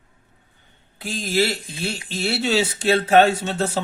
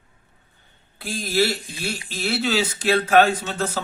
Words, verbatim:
कि ये ये ये जो स्केल था इसमें दस